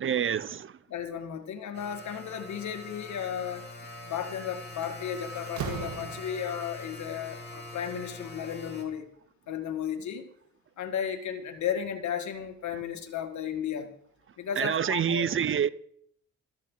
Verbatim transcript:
Yes. That is one more thing. And uh, coming to the B J P, uh, Bharatiya Bharatiya Janata Party, the Pachvi uh, is uh, Prime Minister Narendra Modi, Narendra Modi ji, and uh, you can daring and dashing Prime Minister of the India because And of also he is he,